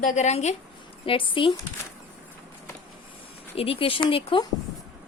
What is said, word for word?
ਦਾ ਕਰਾਂਗੇ। Let's see ਇਹਦੀ question ਦੇਖੋ।